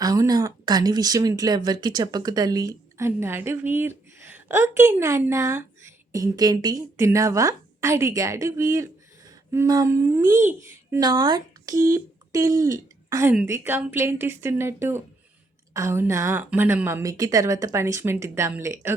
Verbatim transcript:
అవునా? కానీ విషయం ఇంట్లో ఎవ్వరికీ చెప్పకు తల్లి అన్నాడు వీర్. ఓకే నాన్న. ఇంకేంటి తిన్నావా అడిగాడు వీర్. మమ్మీ నాట్ కీప్ టిల్ అంది కంప్లైంట్ ఇస్తున్నట్టు. అవునా? మనం మమ్మీకి తర్వాత పనిష్మెంట్ ఇద్దాంలే.